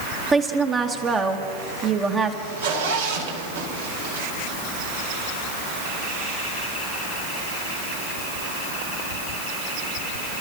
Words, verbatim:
Placed in the last row, you will have